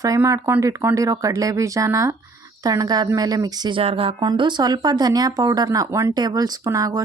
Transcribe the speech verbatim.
fry ಮಾಡ್ಕೊಂಡು ಇಟ್ಕೊಂಡಿರೋ ಕಡಲೆ ಬೀಜನ ತಣ್ಣಗಾದ್ಮೇಲೆ ಮಿಕ್ಸಿ ಜಾರ್ಗೆ ಹಾಕ್ಕೊಂಡು ಸ್ವಲ್ಪ ಧನಿಯಾ ಪೌಡರ್ನ ಒನ್ ಟೇಬಲ್ ಸ್ಪೂನ್ ಆಗುವಷ್ಟು